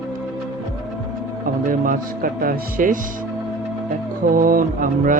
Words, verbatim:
আমাদের মাছ কাটা শেষ। এখন আমরা